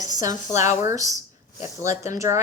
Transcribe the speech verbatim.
some flowers. You have to let them dry.